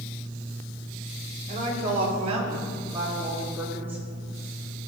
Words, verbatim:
And I fell off the mountain, laughed Walter Perkins.